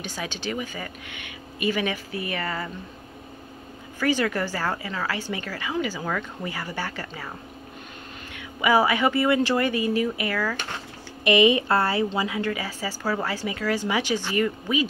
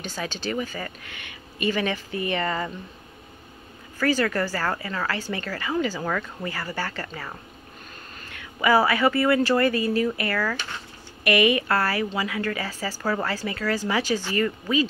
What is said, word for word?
decide to do with it. Even if the um, freezer goes out and our ice maker at home doesn't work, we have a backup now. Well, I hope you enjoy the NewAir A I one hundred S S portable ice maker as much as you we do.